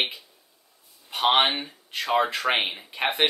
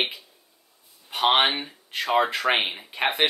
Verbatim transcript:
Pond Char Train. Catfish